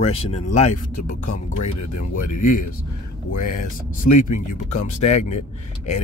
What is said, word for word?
progression in life to become greater than what it is. Whereas sleeping, you become stagnant, and